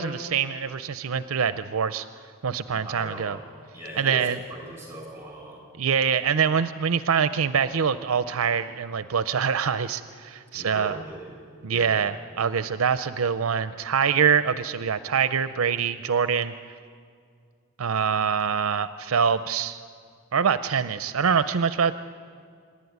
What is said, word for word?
the same ever since he went through that divorce once upon a time ago. Yeah, and then yeah, yeah, and then when when he finally came back, he looked all tired and like bloodshot eyes. So yeah, okay, so that's a good one. Tiger. Okay, so we got Tiger, Brady, Jordan, uh, Phelps. Or about tennis. I don't know too much about